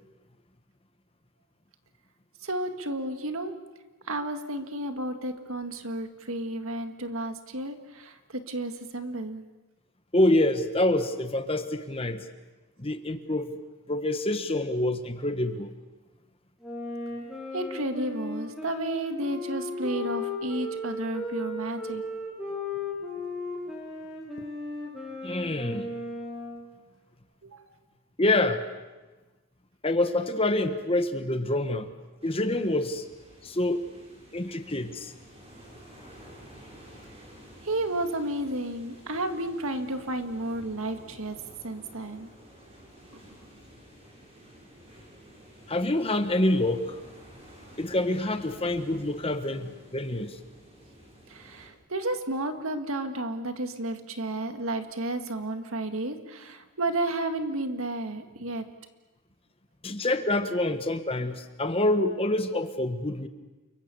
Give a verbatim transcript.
So true, you know. I was thinking about that concert we went to last year, the Cheers Assemble. Oh yes, that was a fantastic night. The improv- improvisation was incredible. It really was. The way they just played off each other, pure magic. Hmm. Yeah, I was particularly impressed with the drummer. His reading was so intricate. He was amazing. I have been trying to find more live jazz since then. Have you had any luck? It can be hard to find good local ven- venues. There's a small club downtown that is live jazz, live jazz on Fridays, but I haven't been there yet. You should check that one sometimes. I'm al- always up for good music.